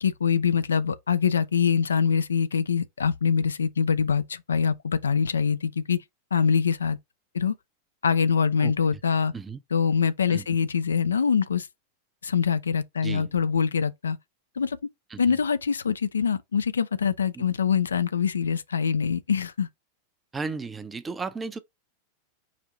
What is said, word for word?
कि कोई भी मतलब आगे जाके ये इंसान मेरे से ये कहे कि आपने मेरे से इतनी बड़ी बात छुपाई, आपको बतानी चाहिए थी क्योंकि फैमिली के साथ यू नो आगे इन्वॉल्वमेंट ओके। होता, हुँ, हुँ। तो मैं पहले हुँ, से हुँ। ये चीज़ें है ना उनको स समझा के रखता या जी। थोड़ा बोल के रखता। तो मतलब हुँ, मैंने हुँ। तो हर चीज़ सोची थी ना, मुझे क्या पता था कि मतलब वो इंसान कभी सीरियस था ही नहीं। हाँ जी, हाँ जी। तो आपने जो